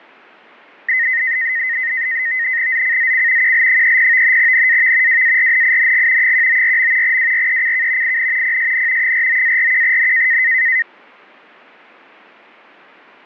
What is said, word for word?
(no speech)